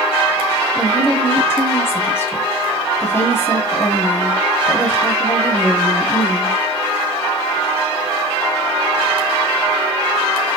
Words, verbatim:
one hundred nineteen on second Street, the famous Silk Early Line that lived half of every year in Indiana.